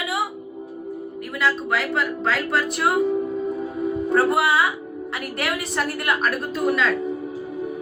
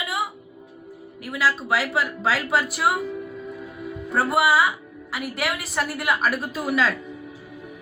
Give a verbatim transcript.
నీవు నాకు బయప బయలుపరచు ప్రభువా అని దేవుని సన్నిధిలో అడుగుతూ ఉన్నాడు.